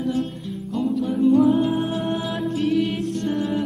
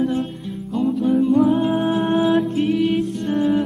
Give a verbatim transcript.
contre moi qui se